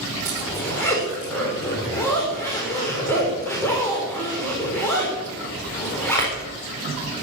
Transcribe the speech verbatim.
(no speech)